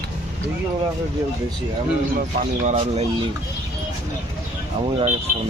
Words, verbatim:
বেশি আমি পানি মারার লাইন আমি আগে